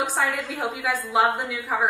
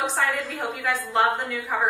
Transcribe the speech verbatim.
excited. We hope you guys love the new cover